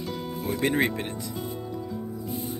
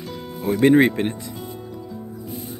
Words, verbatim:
We've been reaping it.